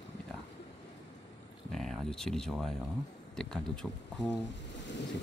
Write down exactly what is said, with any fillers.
네, 아주 질이 좋아요. 때깔도 좋고